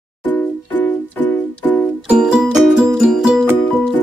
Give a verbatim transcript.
(no speech)